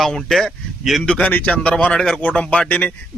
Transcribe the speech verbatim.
ఉంటే ఎందుకని చంద్రబాబు నాయుడు గారు కూటమి పార్టీని